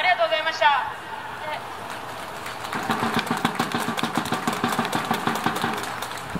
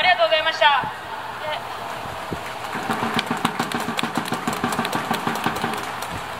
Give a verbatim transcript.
ありがとうございました。